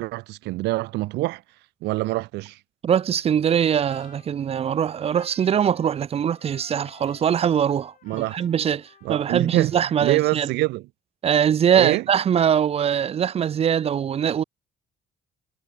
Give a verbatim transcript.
رحت اسكندريه، رحت مطروح ولا ما رحتش؟ رحت اسكندريه لكن ما روح رحت اسكندريه ومطروح، لكن ما رحتش الساحل خالص ولا حابب اروح. ما ما رحت بحبش ما ما- بحبش الزحمه ليه بس زياده. كده؟ آه، زياده ايه؟ زحمه وزحمه زياده ون-